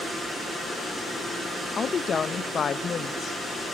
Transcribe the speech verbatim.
I'll be down in five minutes.